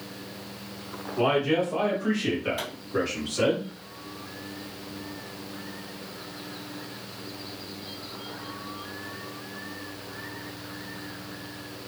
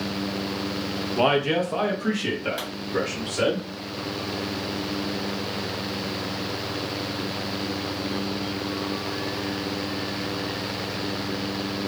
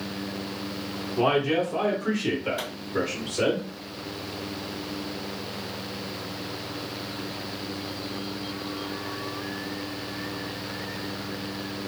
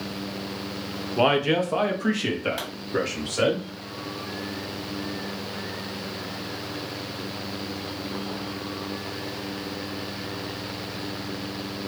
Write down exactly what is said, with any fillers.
"Why, Jeff, I appreciate that," Gresham said.